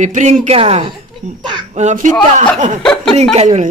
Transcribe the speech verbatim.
Prinka. Fita. Prinka yun.